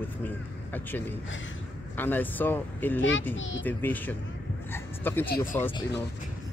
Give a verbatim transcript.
with me actually, and I saw a lady with a vision. I was talking to you first, you know,